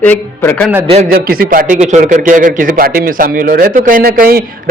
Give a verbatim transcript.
एक प्रखंड अध्यक्ष जब किसी पार्टी को छोड़ करके अगर किसी पार्टी में शामिल हो रहे हैं तो कहीं ना कहीं